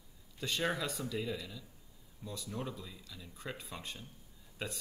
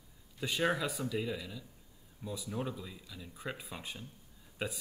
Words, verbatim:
The share has some data in it, most notably an encrypt function that